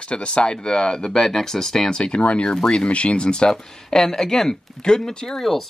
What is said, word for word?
to the side of the, the bed next to the stand so you can run your breathing machines and stuff. And again, good materials.